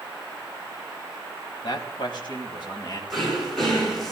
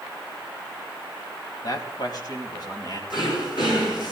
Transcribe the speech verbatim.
That question was unanswered.